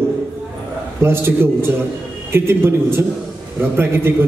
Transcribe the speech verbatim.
प्लास्टिकको हुन्छ, कृत्रिम पनि हुन्छ र प्राकृतिक